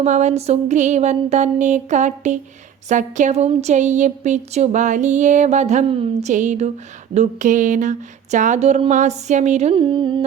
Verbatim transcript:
അവൻ സുഗ്രീവൻ തന്നെ കാട്ടി സഖ്യവും ചെയ്യിപ്പിച്ചു ബാലിയെ വധം ചെയ്തു ദുഃഖേന ചാതുർമാസ്യമിരുന്ന